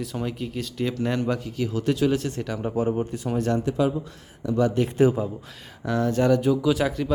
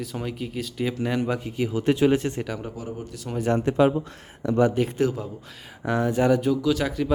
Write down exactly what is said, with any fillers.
সময় কী কী স্টেপ নেন বা কী কী হতে চলেছে সেটা আমরা পরবর্তী সময় জানতে পারবো বা দেখতেও পাবো। যারা যোগ্য চাকরি